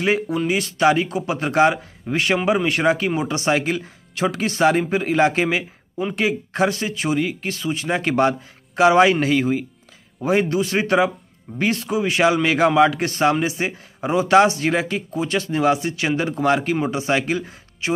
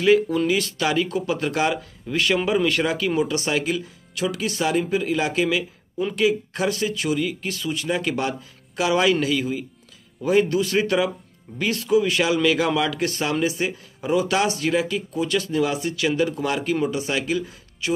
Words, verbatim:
पिछले उन्नीस तारीख को पत्रकार विशंबर मिश्रा की मोटरसाइकिल छोटकी सारिमपुर इलाके में उनके घर से चोरी की सूचना के बाद कार्रवाई नहीं हुई। वहीं दूसरी तरफ बीस को विशाल मेगा मार्ट के सामने से रोहतास जिला के कोचस निवासी चंदन कुमार की मोटरसाइकिल